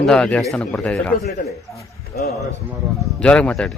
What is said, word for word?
ದೇವಸ್ಥಾನಕ್ಕೆ ಬರ್ತಾ ಇದ್ದೀರಾ? ಜೋರಾಗಿ ಮಾತಾಡಿ.